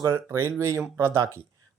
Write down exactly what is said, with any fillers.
റെയിൽവേയും റദ്ദാക്കി.